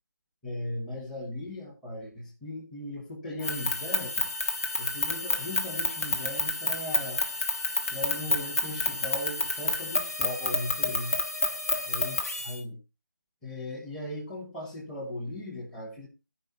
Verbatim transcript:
É, mas ali, rapaz, e, e eu fui pegando o inverno, eu fui justamente no inverno para ir no, no festival Festa do Sol, do Peru. É, aí, é, e aí, quando passei pela Bolívia, cara, fiz-